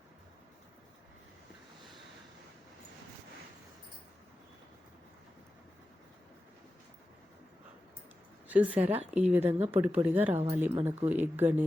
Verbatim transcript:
చూసారా, ఈ విధంగా పొడి పొడిగా రావాలి మనకు ఎగ్ అనేది.